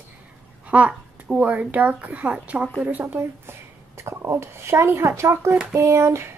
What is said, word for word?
hot or dark hot chocolate or something. It's called Shiny Hot Chocolate, and